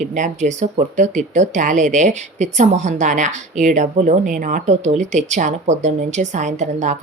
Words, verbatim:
Kidnap చేసో కొట్టో తిట్టో తేలేదే పిచ్చమొహం దానా. ఈ డబ్బులు నేను ఆటో తోలి తెచ్చాను పొద్దున్న నుంచి సాయంత్రం దాకా